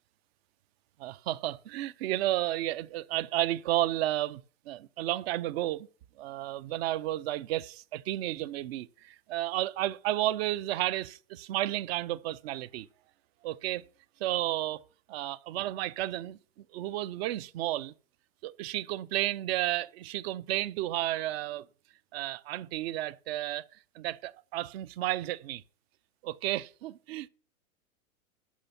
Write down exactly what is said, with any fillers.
Uh, you know, yeah, I, I recall um, a long time ago uh, when I was, I guess, a teenager maybe. Uh, I, I've, I've always had a s- smiling kind of personality. Okay, so uh, one of my cousins who was very small, so she complained. Uh, she complained to her uh, uh, auntie that uh, that Asim smiles at me. Okay,